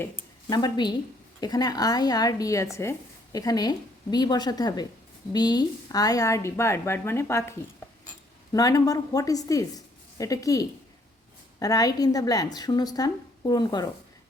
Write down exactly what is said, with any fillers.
Number B, এখানে I R D আছে, এখানে বি বসাতে হবে, B I R D, bird, bird মানে পাখি। নয় নম্বর, হোয়াট ইজ দিস, এটা কি? রাইট ইন দ্য ব্ল্যাঙ্কস, শূন্যস্থান পূরণ করো।